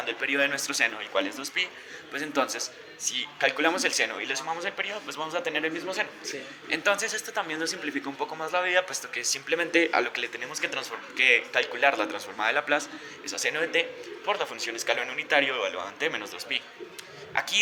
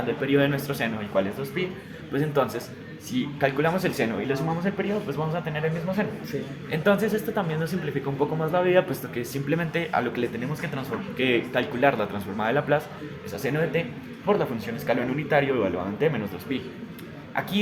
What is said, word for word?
el periodo de nuestro seno, el cual es dos pi, pues entonces, si calculamos el seno y le sumamos el periodo, pues vamos a tener el mismo seno. Sí. Entonces, esto también nos simplifica un poco más la vida, puesto que simplemente a lo que le tenemos que, que calcular la transformada de Laplace es a seno de t por la función escalón unitario evaluada en t menos dos pi. Aquí